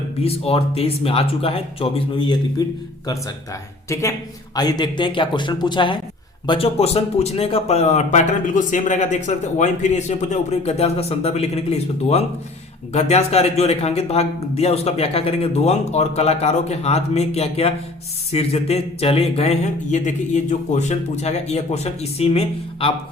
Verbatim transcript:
बीस और तेईस में आ चुका है, चौबीस में भी ये रिपीट कर सकता है। ठीक है, आइए देखते हैं क्या क्वेश्चन पूछा है। बच्चों क्वेश्चन पूछने का पैटर्न बिल्कुल सेम रहेगा, देख सकते हैं। वहीं फिर इसमें पूछा ऊपरी गद्यांश का संदर्भ लिखने के लिए इसमें दो अंक, गद्यांश का जो रेखांकित भाग दिया उसका व्याख्या करेंगे दो अंक, और कलाकारों के हाथ में क्या क्या सिरजते चले गए हैं। ये देखिए, ये जो क्वेश्चन पूछा गया ये क्वेश्चन इसी में आप